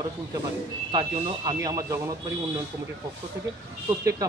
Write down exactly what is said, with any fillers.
তুলতে পারে। তার জন্য আমি আমার জগন্নাথ বাড়ি উন্নয়ন কমিটির পক্ষ থেকে প্রত্যেকটা